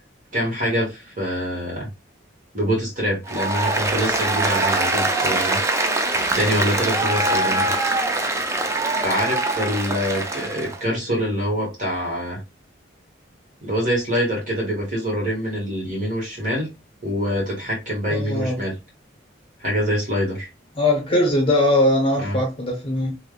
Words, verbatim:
كام حاجة في ببوت ستراب، لأن أنا كنت لسه جديد على الموضوع في تاني ولا تالت مرة استخدمها. فعارف ال- الكرسول اللي هو بتاع، اللي هو زي سلايدر كده، بيبقى فيه زرارين من اليمين والشمال، وتتحكم بقى يمين اه وشمال، حاجة زي سلايدر. اه الكيرزر ده، اه انا عارفه اه عارفه ده فيلم.